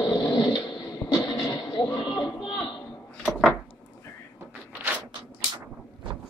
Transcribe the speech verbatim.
(no speech)